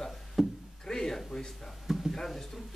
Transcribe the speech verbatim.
crea questa grande struttura